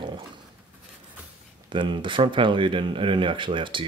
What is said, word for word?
Then the front panel, you didn't, I didn't actually have to